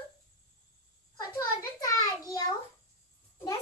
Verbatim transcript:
ขอโทษนะจ๊ะเดี๋ยว